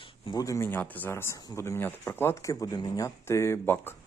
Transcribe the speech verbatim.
Буду міняти зараз. Буду міняти прокладки, буду міняти бак.